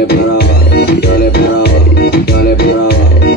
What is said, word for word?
Dale para abajo, dale para abajo, dale para abajo.